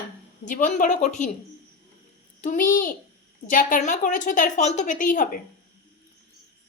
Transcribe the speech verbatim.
জীবন বড় কঠিন, তুমি যা কর্ম করেছো তার ফল তো পেতেই হবে।